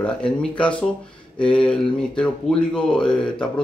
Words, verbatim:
En mi caso, el Ministerio Público eh, está